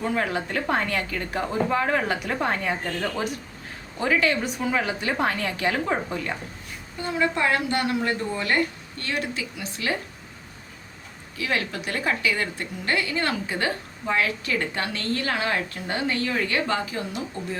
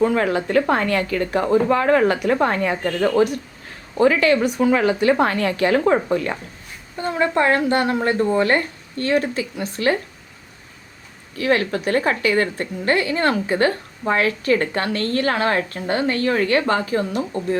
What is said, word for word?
Spoon വെള്ളത്തിൽ പാനിയാക്കി എടുക്കുക. ഒരുപാട് വെള്ളത്തിൽ പാനിയാക്കരുത്. ഒരു ഒരു ടേബിൾ സ്പൂൺ വെള്ളത്തിൽ പാനിയാക്കിയാലും കുഴപ്പമില്ല. അപ്പോൾ നമ്മുടെ പഴം എന്താ നമ്മൾ ഇതുപോലെ ഈ ഒരു തിക്നെസ്സിൽ ഈ വലിപ്പത്തിൽ കട്ട് ചെയ്തെടുത്തിട്ടുണ്ട്. ഇനി നമുക്കിത് വഴറ്റിയെടുക്കാം. നെയ്യിലാണ് വഴറ്റേണ്ടത്. നെയ്യ് ഒഴികെ ബാക്കിയൊന്നും ഉപയോഗി